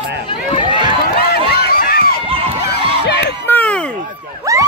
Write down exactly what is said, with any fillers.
Move!